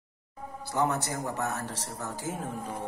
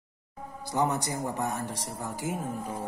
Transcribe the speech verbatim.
Selamat siang Bapak Anders Rivaldi. Untuk